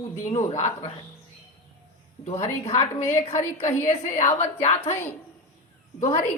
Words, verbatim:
दिनों रात रहे। दोहरी घाट में एक हरी कहिए से आवत जात हई। दोहरी